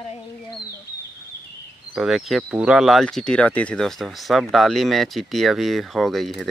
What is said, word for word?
रहेंगे हम लोग। तो देखिए पूरा लाल चींटी रहती थी दोस्तों, सब डाली में चींटी अभी हो गई है।